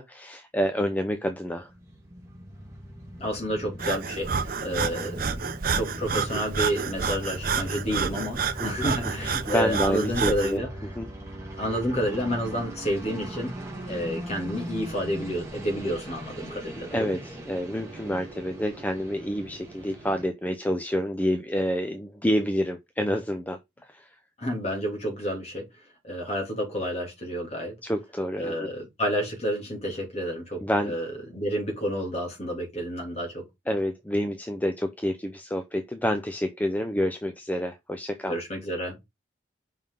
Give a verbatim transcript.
Eee, önlemek adına. Aslında çok güzel bir şey. Eee, çok profesyonel bir mesajlaşmacı değilim ama eee, Ben de aynı anladığım şekilde. kadarıyla Hı hı. anladığım kadarıyla ama en azından sevdiğin için, eee, kendini iyi ifade ebiliyor edebiliyorsun anladığım kadarıyla. Doğru mu? Evet, eee, mümkün mertebede kendimi iyi bir şekilde ifade etmeye çalışıyorum diye eee, diyebilirim en azından. Bence bu çok güzel bir şey. Eee, hayatı da kolaylaştırıyor gayet. Çok doğru, Eee, evet. paylaştıkların için teşekkür ederim. Çok, Ben eee, derin bir konu oldu aslında beklediğimden daha çok. Evet, benim için de çok keyifli bir sohbetti. Ben teşekkür ederim. Görüşmek üzere. Hoşça kal. Görüşmek üzere.